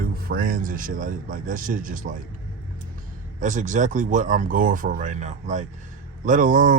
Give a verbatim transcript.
new friends and shit. Like, like that shit just like, that's exactly what I'm going for right now. Like, let alone